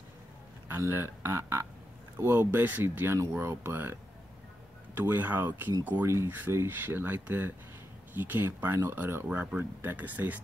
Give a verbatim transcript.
Unless, I, I, well, basically the underworld, but the way how King Gordy says shit like that, you can't find no other rapper that could say